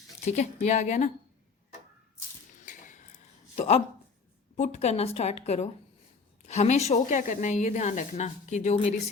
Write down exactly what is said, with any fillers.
ठीक है, ये आ गया ना। तो अब पुट करना स्टार्ट करो। हमें शो क्या करना है, ये ध्यान रखना कि जो मेरी